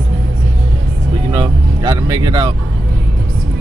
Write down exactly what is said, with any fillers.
But you know, gotta make it out.